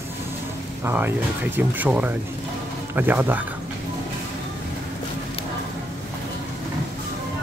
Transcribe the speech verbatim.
اه يا خيتي مشهورة هادي، هادي غا ضاحكة.